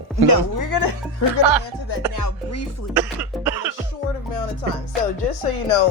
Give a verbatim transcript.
No, we're gonna we're gonna answer that now briefly in a short amount of time. So just so you know,